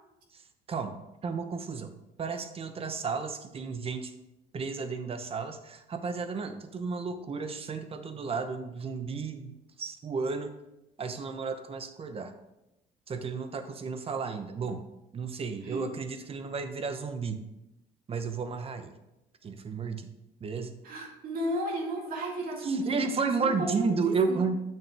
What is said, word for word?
Calma, tá uma confusão. Parece que tem outras salas que tem gente presa dentro das salas. Rapaziada, mano, tá tudo uma loucura, sangue pra todo lado, zumbi voando. Aí seu namorado começa a acordar. Só que ele não tá conseguindo falar ainda. Bom, não sei. Eu acredito que ele não vai virar zumbi. Mas eu vou amarrar ele. Porque ele foi mordido, beleza? Não, ele não vai virar zumbi. Ele foi mordido. Eu,